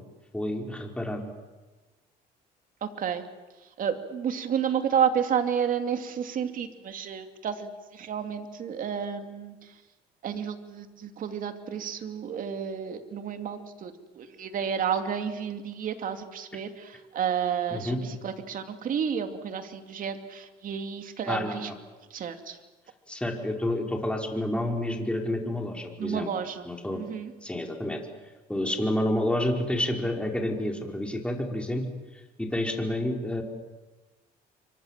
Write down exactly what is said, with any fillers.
foi reparado. Ok. Ah, o segundo amor que eu estava a pensar nem era nesse sentido, mas eh, o que estás a dizer realmente, ahm, a nível de, de qualidade de preço, eh, não é mau de todo. A minha ideia era alguém vendia, estás a perceber, ah, a sua Uhum. bicicleta que já não queria, uma coisa assim do género, e aí se calhar Ah, o não, risco, não. certo, Certo, eu estou eu estou a falar de segunda mão mesmo diretamente numa loja, por numa exemplo. loja. Não estou. Uhum. Sim, exatamente. Uh, Segunda mão numa loja, tu tens sempre a, a garantia sobre a bicicleta, por exemplo, e tens também